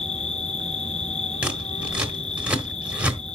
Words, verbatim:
(no speech)